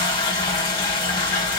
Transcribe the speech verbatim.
(no speech)